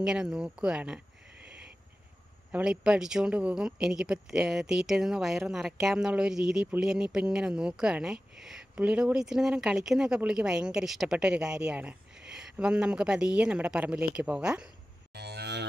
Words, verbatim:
ഇങ്ങനെ നോക്കുകയാണ്. അവളിപ്പോൾ അടിച്ചുകൊണ്ട് പോകും, എനിക്കിപ്പോൾ തീറ്റ നിന്ന് വയറ് നിറയ്ക്കാം എന്നുള്ളൊരു രീതി പുള്ളി എന്നെ ഇപ്പം ഇങ്ങനെ നോക്കുകയാണേ. പുള്ളിയുടെ കൂടെ ഇച്ചിരി നേരം കളിക്കുന്നതൊക്കെ പുള്ളിക്ക് ഭയങ്കര ഇഷ്ടപ്പെട്ടൊരു കാര്യമാണ്. അപ്പം നമുക്ക് പതിയെ നമ്മുടെ പറമ്പിലേക്ക് പോകാം.